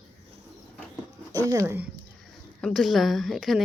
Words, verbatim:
এখানে আব্দুল্লাহ এখানে